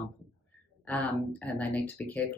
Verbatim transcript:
Um, and they need to be careful